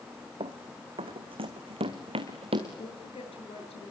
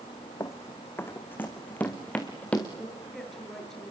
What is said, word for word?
If you want to